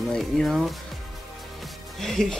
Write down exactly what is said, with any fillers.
Like, you know,